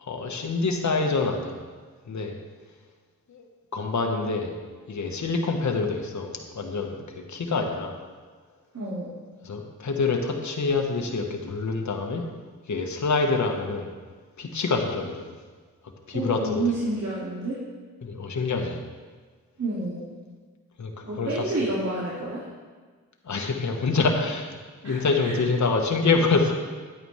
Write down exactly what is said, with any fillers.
어, 신디사이저는 근데 건반인데 이게 실리콘 패드가 돼 있어. 완전 그 키가 아니라. 어. 그래서 패드를 터치하듯이 이렇게 누른 다음에 이게 슬라이드를 하면 피치가 조절돼. 막 비브라토. 너무 신기한데? 어, 신기하지? 어. 그래서 그걸 어, 밴드 이런 거 할 거야? 아니 그냥 혼자 인사이트 좀 드신다가 신기해 보여서